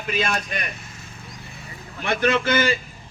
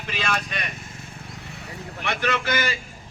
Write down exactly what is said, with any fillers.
प्रयास है। मजरों के